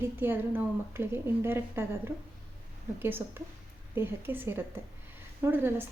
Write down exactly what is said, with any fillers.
ರೀತಿಯಾದರೂ ನಾವು ಮಕ್ಕಳಿಗೆ ಇಂಡೈರೆಕ್ಟ್ ಆಗಾದರೂ ನುಗ್ಗೆ ಸೊಪ್ಪು ದೇಹಕ್ಕೆ ಸೇರುತ್ತೆ. ನೋಡಿದ್ರಲ್ಲ